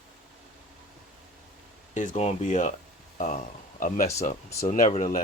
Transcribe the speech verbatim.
it's going to be a, uh, a mess up. So nevertheless,